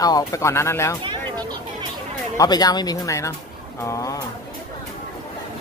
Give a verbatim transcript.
เอาออกไปก่อนนั้นนั้นแล้วเพราะไปย่างไม่มีข้างในเนาะอ๋อ